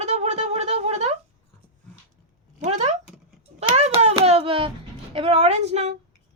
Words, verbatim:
ভরে দাও ভরে দাও ভরে দাও ভরে দাও। এবার অরেঞ্জ নাও।